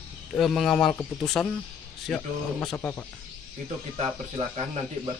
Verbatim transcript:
mengamal keputusan siap itu, Mas apa Pak? Itu kita persilakan nanti